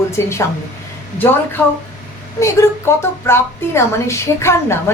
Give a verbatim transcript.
বলছেন সামনে জল খাও, মানে এগুলো কত প্রাপ্তি না, মানে শেখার না।